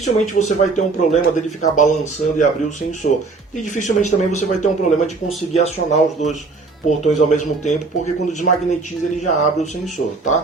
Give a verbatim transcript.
dificilmente você vai ter um problema dele ficar balançando e abrir o sensor. E dificilmente também você vai ter um problema de conseguir acionar os dois portões ao mesmo tempo, porque quando desmagnetiza ele já abre o sensor, tá?